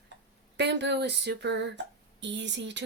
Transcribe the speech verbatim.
Bamboo is super easy to